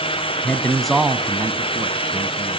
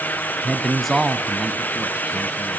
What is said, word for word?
It had been resolved the night before, therefore